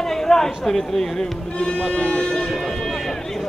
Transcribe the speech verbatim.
чотири три гривні.